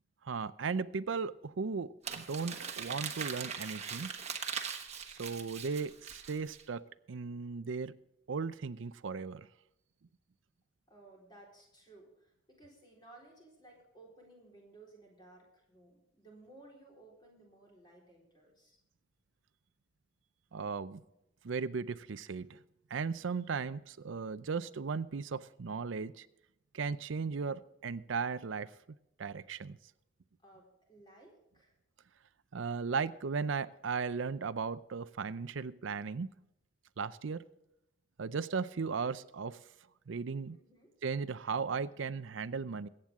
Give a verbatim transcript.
Huh. And people who don't want to learn anything, so they stay stuck in their old thinking forever. Oh, that's true. Because see, knowledge is like opening windows in a dark room. The more you open, the more light enters. Uh, Very beautifully said. And sometimes uh, just one piece of knowledge can change your entire life directions. Uh, like? Uh, like when I, I learned about uh, financial planning last year, uh, just a few hours of reading Mm-hmm. changed how I can handle money.